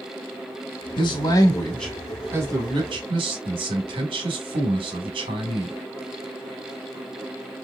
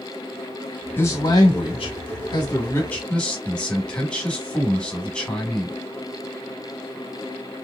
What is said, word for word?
His language has the richness and sententious fullness of the Chinese.